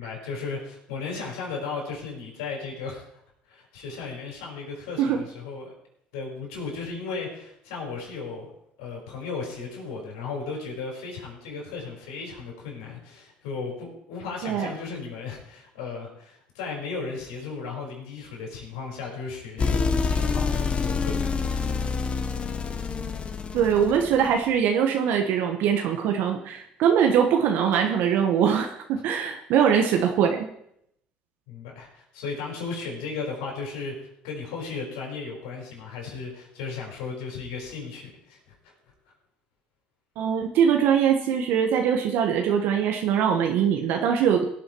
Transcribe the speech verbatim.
白，就是我能想象得到，就是你在这个学校里面上这个课程的时候的无助，就是因为像我是有呃朋友协助我的，然后我都觉得非常这个课程非常的困难，我不无法想象就是你们呃在没有人协助，然后零基础的情况下，就是学这个课程。对，我们学的还是研究生的这种编程课程，根本就不可能完成的任务，没有人学得会。明白。所以当初选这个的话，就是跟你后续的专业有关系吗？还是就是想说就是一个兴趣？嗯，这个专业其实在这个学校里的这个专业是能让我们移民的。当时有